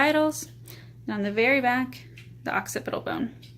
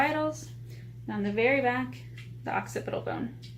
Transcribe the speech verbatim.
Vitals, and on the very back, the occipital bone.